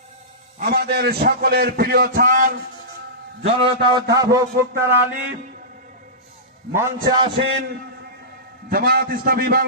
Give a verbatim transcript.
আমাদের সকলের প্রিয় ছাত্র জনতা অধ্যাপক মুক্তার আলী মঞ্চে আসেন। জামায়াত ইসলামী